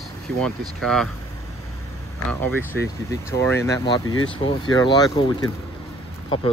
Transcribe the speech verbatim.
if you want this car. Uh, obviously, if you're Victorian, that might be useful. If you're a local, we can pop a